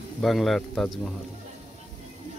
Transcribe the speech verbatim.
বাংলার তাজমহল।